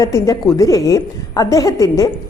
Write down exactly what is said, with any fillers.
അദ്ദേഹത്തിന്റെ കുതിരയെ അദ്ദേഹത്തിന്റെ